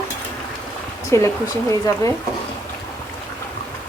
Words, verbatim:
ছেলে খুশি হয়ে যাবে।